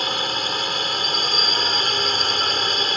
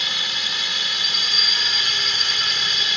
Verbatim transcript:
(no speech)